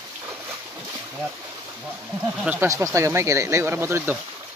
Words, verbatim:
Pas pas pas taga may kay layo ra motor dito.